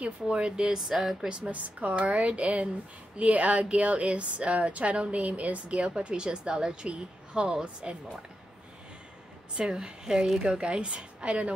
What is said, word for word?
you for this uh, Christmas card. And uh, Gail is uh, channel name is Gail Patricia's Dollar Tree Hauls and More. So there you go, guys. I don't know